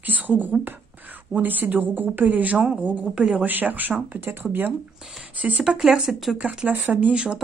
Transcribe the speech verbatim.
qui se regroupent, où on essaie de regrouper les gens, regrouper les recherches, hein, peut-être bien. C'est pas clair cette carte-là, famille, j'aurais pas